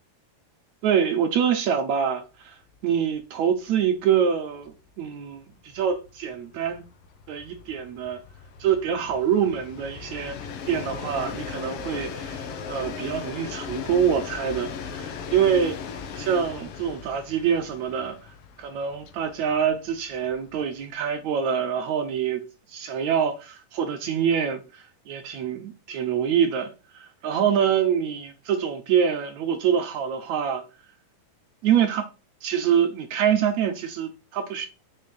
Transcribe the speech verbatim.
对，我就是想吧，你投资一个嗯比较简单的一点的，就是比较好入门的一些店的话，你可能会呃比较容易成功，我猜的。因为像这种炸鸡店什么的，可能大家之前都已经开过了，然后你想要获得经验也挺挺容易的。然后呢，你这种店如果做得好的话，因为它其实你开一家店，其实它不需